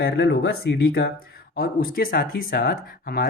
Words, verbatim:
parallel होगा C D का, और उसके साथ ही साथ हमारा